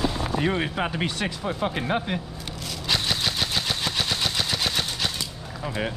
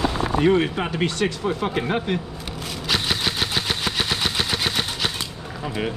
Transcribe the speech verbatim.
You was about to be six foot fucking nothing. I'm hit.